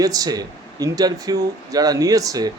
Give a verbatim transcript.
নিয়েছে ইন্টারভিউ যারা নিয়েছে